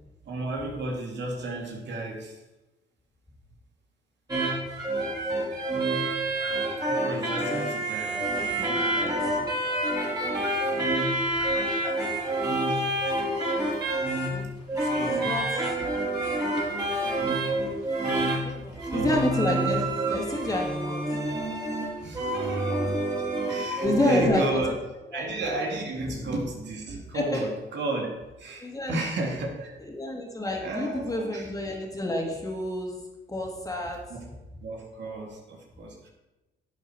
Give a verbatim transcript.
Um, everybody's just trying to get everybody's just trying to get get it's all about Is there anything like this? There's still there. Is there Hey anything like this? God, I didn't I didn't even to come to this. Come on, God. Is there anything? Is there anything like? Do you people ever enjoy anything like shows, concerts? Of course, of course.